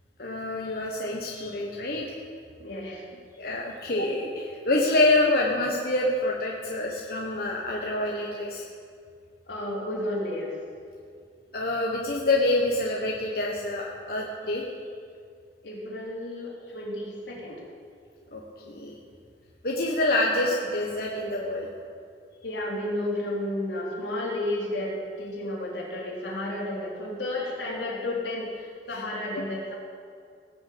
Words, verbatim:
Uh, you are science student, right? Okay. Which layer of atmosphere protects us from uh, ultraviolet rays? Uh, which is the day we celebrate it as uh, Earth Day? Okay. Which is the largest desert in the world?